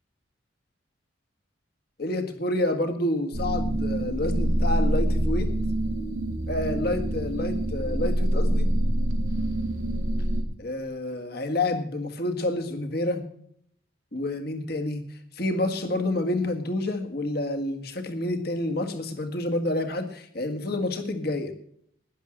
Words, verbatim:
إيليا تبوريا برضو صعد الوزن بتاع اللايت هيفي ويت، آه لايت لايت لايت ويت قصدي. آه هيلاعب المفروض تشارلز اوليفيرا. ومين تاني في ماتش برضو ما بين بانتوجا ولا مش فاكر مين التاني الماتش، بس بانتوجا برضو هيلاعب حد، يعني المفروض الماتشات الجايه